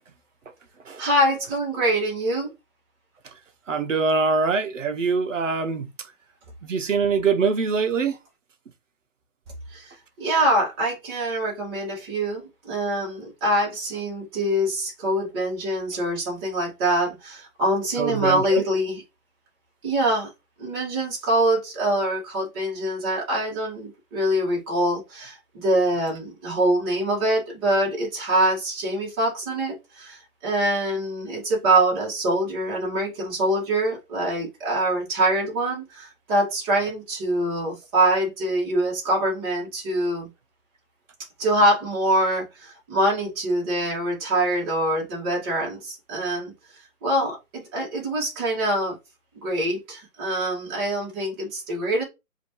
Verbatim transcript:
Hi, it's going great, and you? I'm doing all right. Have you um have you seen any good movies lately? Yeah, I can recommend a few. Um, I've seen this Code Vengeance or something like that on Code cinema Vengeance. lately. Yeah, Vengeance Code or Code Vengeance. I, I don't really recall the um, whole name of it, but it has Jamie Foxx on it. And it's about a soldier, an American soldier, like a retired one, that's trying to fight the U S government to to have more money to the retired or the veterans. And well, it it was kind of great. Um, I don't think it's the greatest.